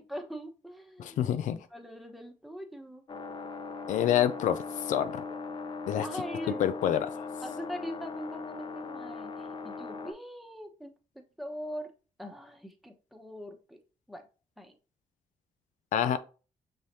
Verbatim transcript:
¿Cuál es el tuyo? Era el profesor de las chicas Ay, a superpoderosas. pensar que yo estaba pensando en ese mae. Y yo, ¡eh! El profesor. Ay, qué torpe. Bueno, ahí. Ajá.